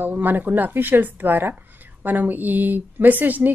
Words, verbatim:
మనకున్న అఫీషియల్స్ ద్వారా మనం ఈ మెసేజ్ని